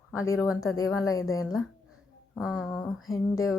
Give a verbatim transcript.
ಅಲ್ಲಿರುವಂಥ ದೇವಾಲಯ ಇದೆ ಅಲ್ಲ ಹೆಣ್ಣು ದೇವ್ರು